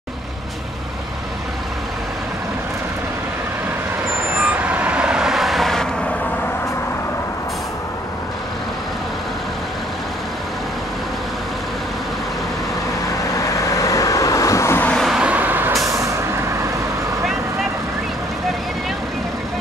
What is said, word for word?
(no speech)